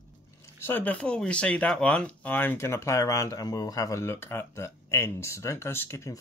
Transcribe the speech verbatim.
So before we see that one, I'm going to play around and we'll have a look at the end. So don't go skipping